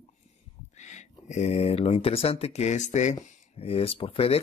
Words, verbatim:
Eh, lo interesante que este es por FedEx.